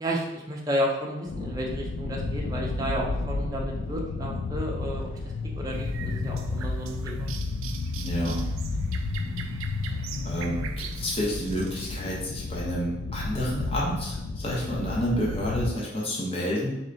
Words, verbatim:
Ja, ich ich möchte da ja auch schon wissen, in welche Richtung das geht, weil ich da ja auch schon damit wirtschafte, äh, ob ich das kriege oder nicht. Das ist ja auch immer so 'n Thema. Ja. Ähm, gibt es vielleicht die Möglichkeit, sich bei 'nem anderen Amt, sage ich mal, in 'ner anderen Behörde, sage ich mal, zu melden?